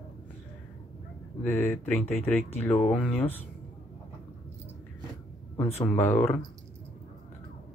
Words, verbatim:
de treinta y tres kilo ohmios, un zumbador